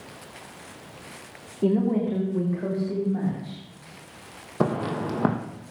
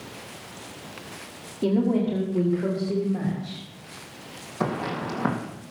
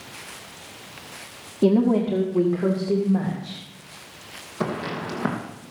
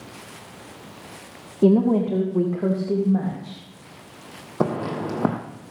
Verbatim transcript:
In the winter, we coasted much.